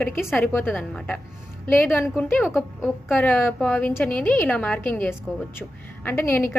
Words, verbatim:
ఇక్కడికి సరిపోతుంది అనమాట. లేదు అనుకుంటే ఒక ఒక్క పావించ్ అనేది ఇలా మార్కింగ్ చేసుకోవచ్చు. అంటే నేను ఇక్కడ